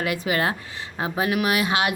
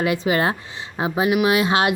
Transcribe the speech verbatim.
बऱ्याच वेळा. पण मग हा